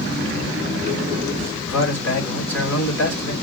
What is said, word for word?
Várias pegam, it's one of the best things.